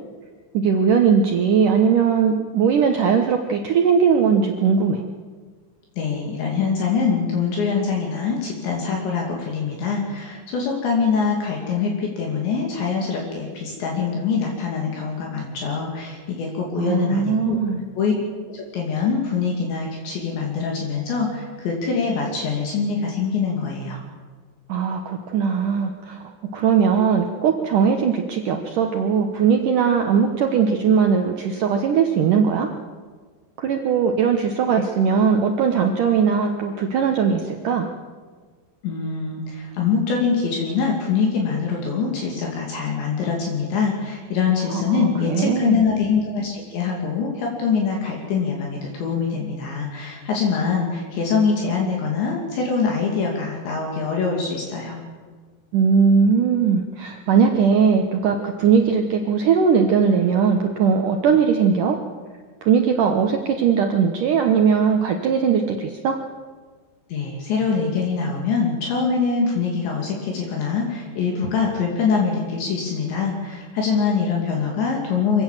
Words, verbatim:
이게 우연인지 아니면 모이면 자연스럽게 틀이 생기는 건지 궁금해. 네, 이런 현상은 동조 현상이나 집단 사고라고 불립니다. 소속감이나 갈등 회피 때문에 자연스럽게 비슷한 행동이 나타나는 경우가 많죠. 이게 꼭 우연은 아니고 아. 모임이 계속되면 분위기나 규칙이 만들어지면서 그 틀에 맞추려는 심리가 생기는 거예요. 아 그렇구나. 어 그러면 꼭 정해진 규칙이 없어도 분위기나 암묵적인 기준만으로 질서가 생길 수 있는 거야? 그리고 이런 질서가 있으면 어떤 장점이나 또 불편한 점이 있을까? 음, 암묵적인 기준이나 분위기만으로도 질서가 잘 만들어집니다. 이런 아 질서는 예측 그래? 가능하게 행동할 수 있게 하고 협동이나 갈등 예방에도 도움이 됩니다. 하지만 개성이 제한되거나 새로운 아이디어가 나오기 어려울 수 있어요. 음. 만약에 누가 그 분위기를 깨고 새로운 의견을 내면 보통 어떤 일이 생겨? 분위기가 어색해진다든지 아니면 갈등이 생길 때도 있어? 네, 새로운 의견이 나오면 처음에는 분위기가 어색해지거나 일부가 불편함을 느낄 수 있습니다. 하지만 이런 변화가 동호회